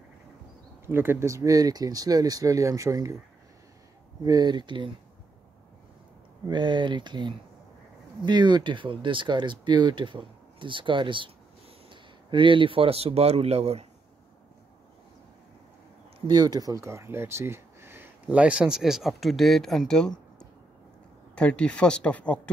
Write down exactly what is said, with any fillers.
Look at this, very clean. Slowly, slowly I'm showing you. Very clean. Very clean. Beautiful. This car is beautiful. This car is really for a Subaru lover. Beautiful car. Let's see. License is up to date until thirty-first of October.